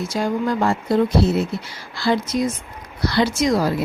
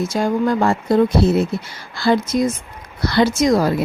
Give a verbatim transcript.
चाहे वो मैं बात करूँ खीरे की, हर चीज़ हर चीज़ ऑर्गेनिक